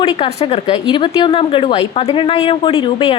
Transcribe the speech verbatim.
കോടി കർഷകർക്ക് ഇരുപത്തിയൊന്നാം ഗഡുവായി പതിനെണ്ണായിരം കോടി രൂപയാണ്